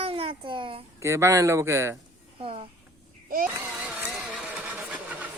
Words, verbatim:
কে বাগান লব কে